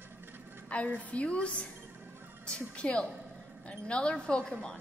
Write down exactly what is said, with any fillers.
I refuse to kill another Pokemon.